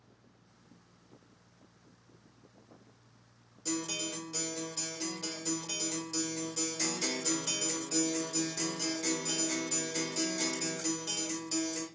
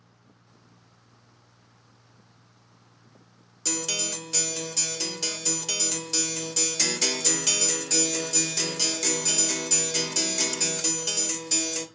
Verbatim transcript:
(no speech)